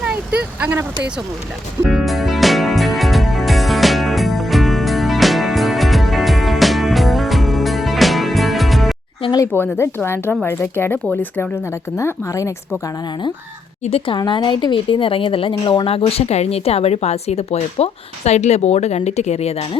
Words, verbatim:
ആയിട്ട് അങ്ങനെ പ്രത്യേകിച്ചൊന്നുമില്ല. ഞങ്ങളീ പോകുന്നത് ട്രിവാൻഡ്രം വഴുതക്കാട് പോലീസ് ഗ്രൗണ്ടിൽ നടക്കുന്ന മറൈൻ എക്സ്പോ കാണാനാണ്. ഇത് കാണാനായിട്ട് വീട്ടിൽ നിന്ന് ഇറങ്ങിയതല്ല, ഞങ്ങൾ ഓണാഘോഷം കഴിഞ്ഞിട്ട് ആ വഴി പാസ് ചെയ്ത് പോയപ്പോൾ സൈഡിലെ ബോർഡ് കണ്ടിട്ട് കയറിയതാണ്.